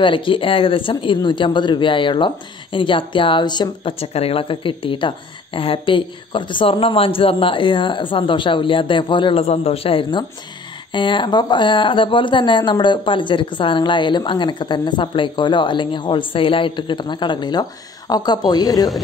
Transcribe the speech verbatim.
വിലയ്ക്ക് ഏകദേശം ഇരുന്നൂറ്റി അമ്പത് രൂപയായുള്ളൂ. എനിക്ക് അത്യാവശ്യം പച്ചക്കറികളൊക്കെ കിട്ടിയിട്ടോ. ഹാപ്പി. കുറച്ച് സ്വർണം വാങ്ങിച്ചു തന്ന സന്തോഷമാവില്ല, അതേപോലെയുള്ള സന്തോഷമായിരുന്നു. അപ്പോൾ അതേപോലെ തന്നെ നമ്മുടെ പലചരക്ക് സാധനങ്ങളായാലും അങ്ങനെയൊക്കെ തന്നെ സപ്ലൈക്കോയിലോ അല്ലെങ്കിൽ ഹോൾസെയിലായിട്ട് കിട്ടുന്ന കടകളിലോ ഒക്കെ പോയി ഒരു